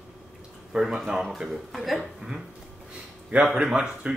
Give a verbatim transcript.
Pretty much. No, I'm okay with it. You're good? Mm-hmm. Yeah, pretty much. Two